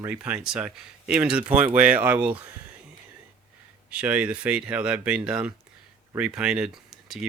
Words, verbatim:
repaint. So even to the point where I will show you the feet, how they've been done, repainted to give